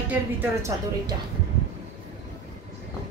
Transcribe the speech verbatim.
এটার ভিতরে চাদর এটা।